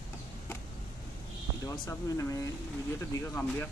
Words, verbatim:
ඊට පස්සේ අපි මෙන්න මේ විදිහට දිග කම්බියක්